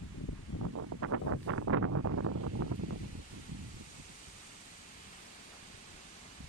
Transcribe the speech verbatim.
(no speech)